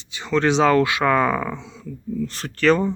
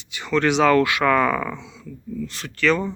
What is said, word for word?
урізав уша суттєво.